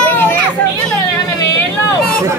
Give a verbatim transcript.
Déjame verlo.